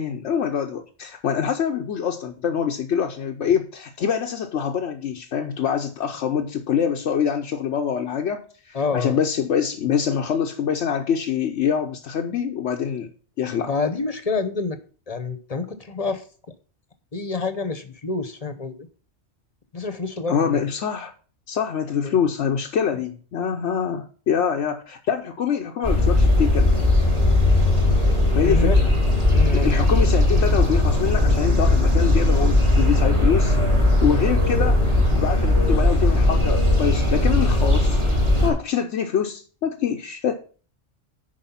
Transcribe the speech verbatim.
اوه ماي جاد. وانا حاسس ما بيجوش اصلا، فاهم ان هو بيسجلوا عشان يبقى ايه، دي بقى الناس بتبقى هربانه من الجيش، فاهم، بتبقى عايزه تاخر مده الكليه بس هو اوريدي عنده شغل بره ولا حاجه، عشان اه بس يبقى اسم بس لما يخلص يكون بقى سنه على الجيش ي- يقعد مستخبي وبعدين يخلع. فدي مشكلة جدا، انك يعني انت ممكن تروح بقى في اي حاجة مش بفلوس، فاهم قصدي؟ تصرف فلوس في اه لا، بلد. صح صح، ما انت في فلوس، هاي المشكله دي. اها يا يا لا، الحكومي الحكومه ما بتسواكش كتير كده، ما هي دي الفكره. امم الحكومي سنتين ثلاثه وبيخلص منك عشان انت واخد مكان زياده وهو بيديس عليه فلوس، وغير كده تبقى عارف انك تبقى ناوي تعمل حركه كويسه. لكن الخاص ما تمشي تديني فلوس ما تجيش.